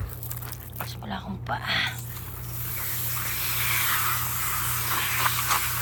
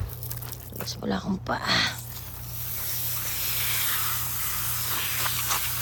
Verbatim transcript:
Mas wala akong paa.